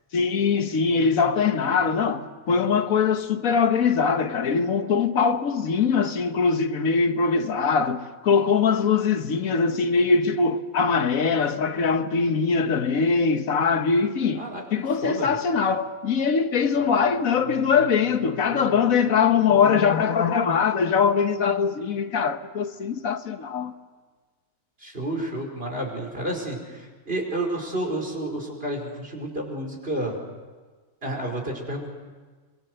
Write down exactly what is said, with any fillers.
Sim, sim, eles alternaram. Não, foi uma coisa super organizada, cara. Ele montou um palcozinho, assim, inclusive, meio improvisado. Colocou umas luzezinhas, assim, meio, tipo, amarelas, para criar um climinha também, sabe? Enfim, Caraca, ficou sensacional. E ele fez o line-up do evento. Cada banda entrava uma hora já pré-programada, já organizadozinho. E, cara, ficou sensacional. Show, show, maravilha. Cara, assim, eu, eu sou, eu sou, eu sou um cara que curte muita música. Ah, eu vou até te perguntar.